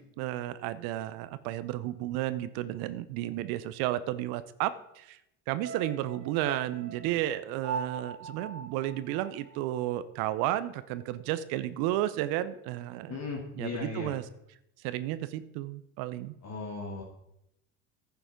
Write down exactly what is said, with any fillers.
eee, ada apa ya, berhubungan gitu dengan di media sosial atau di WhatsApp, kami sering berhubungan. Jadi, eee, sebenarnya boleh dibilang itu kawan, rekan kerja sekaligus ya kan, eee, Mhm, ya iya begitu iya. Mas, seringnya ke situ paling. Oh.